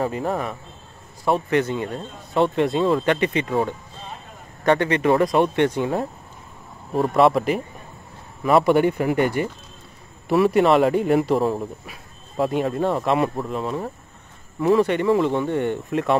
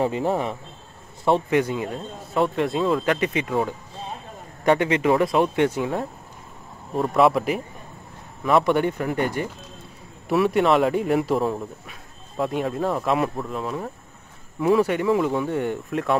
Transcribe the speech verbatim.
அப்படின்னா south facing. இது south facing ஒரு thirty feet road thirty feet road south ஃபேஸிங்கில் ஒரு ப்ராப்பர்ட்டி. நாற்பது அடி ஃப்ரண்டேஜ், தொண்ணூற்றி நாலு அடி லென்த் வரும் உங்களுக்கு. பார்த்தீங்க அப்படின்னா காம்பவுண்ட் போட்டுருக்காங்க பாருங்கள். மூணு சைடுமே உங்களுக்கு வந்து ஃபுல்லி காம்பவுண்ட்